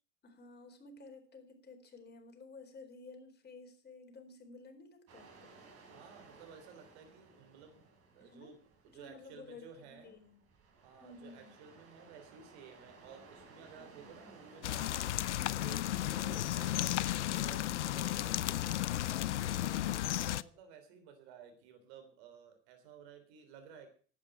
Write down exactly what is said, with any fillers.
हाँ, उसमें कैरेक्टर कितने अच्छे लिए हैं, मतलब वो ऐसे रियल फेस से एकदम सिमिलर नहीं लगता है आपको? हाँ, मतलब ऐसा लगता है कि मतलब है जो ना? जो कि मतलब वो एक्चुअल में जो लड़की है, ही है। हाँ, हुँ, जो हुँ। एक्चुअल में है वैसे ही सेम है। और उसमें अगर आप देखो ना मूवी में तो जो जो मतलब जो जो एक्टर है वो मतलब वैसे ही बज रहा है कि मतलब अ, ऐसा हो रहा है कि लग रहा है